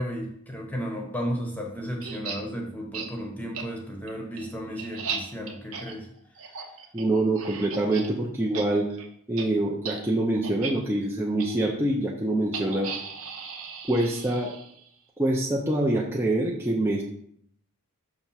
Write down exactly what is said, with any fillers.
y creo que no nos vamos a estar decepcionados del fútbol por un tiempo después de haber visto a Messi y a Cristiano. ¿Qué crees? No, no, completamente, porque igual, eh, ya que lo mencionas, lo que dices es muy cierto, y ya que lo mencionas, cuesta, cuesta todavía creer que Messi